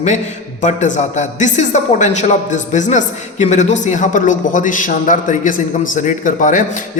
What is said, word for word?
में बढ़ जाता है। This is the potential of this business कि मेरे दोस्त यहाँ पर लोग बहुत ही शानदार तरीके से इनकम जनरेट कर पा रहे हैं।